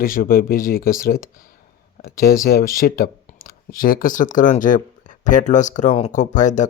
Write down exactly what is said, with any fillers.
કરીશું બીજી કસરત, જે છે સિટઅપ. જે કસરત કરવાની જે ફેટ લોસ કરવામાં ખૂબ ફાયદા